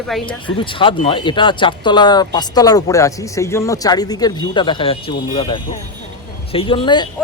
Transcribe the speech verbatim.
পাই না। শুধু ছাদ নয়, এটা চারতলা পাঁচতলার উপরে আছি, সেই জন্য চারিদিকের ভিউটা দেখা যাচ্ছে বন্ধুরা, দেখো সেই জন্যে